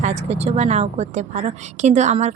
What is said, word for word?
সাজগোজও বা নাও করতে পারো, কিন্তু আমার